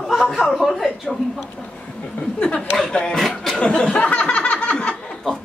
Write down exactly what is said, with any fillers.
我求攞嚟做乜？我係掟。